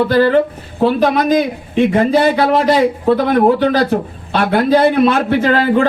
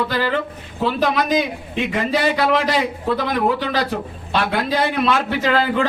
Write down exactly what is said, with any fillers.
పోతలేరు. కొంతమంది ఈ గంజాయికి అలవాటై కొంతమంది పోతుండొచ్చు. ఆ గంజాయిని మార్పించడానికి కూడా